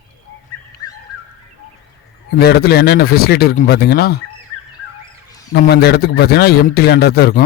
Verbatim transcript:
இந்த இடத்துல என்னென்ன ஃபெசிலிட்டி இருக்குன்னு பார்த்தீங்கன்னா, நம்ம இந்த இடத்துக்கு பார்த்தீங்கன்னா எம்டி லேண்டாக தான் இருக்கும்.